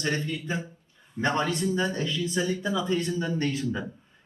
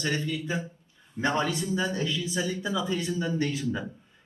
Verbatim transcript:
Selefilikten, mealizmden, eşcinsellikten, ateizmden, deizmden.